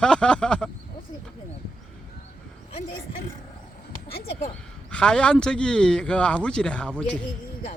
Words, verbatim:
앉아, 앉아, 그. 하얀 저기 그 아버지래, 아버지. 예, 이, 이거